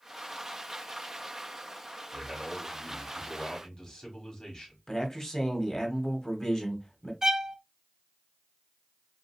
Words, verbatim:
They had all agreed to go out into civilization. But after saying the admirable provision